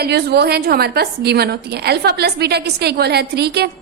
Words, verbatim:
Values वो हैं जो हमारे पास गिवन होती हैं। अल्फा प्लस बीटा किसके इक्वल है, थ्री के।